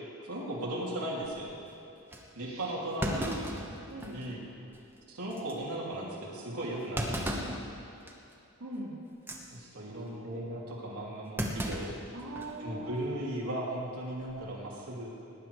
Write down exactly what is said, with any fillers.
その子子供じゃないんですよ。立派な大人なんです。うん。その子女の子なんですけど、すごい良くなる。うん。ちょっといろんな映画とか漫画も見てて、でもブルーイーは本当になんだろう、まっすぐ